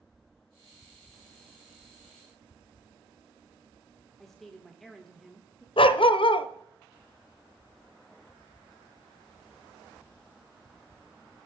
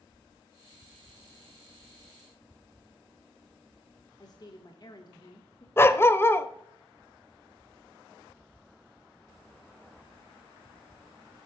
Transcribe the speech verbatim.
I stated my errand to him.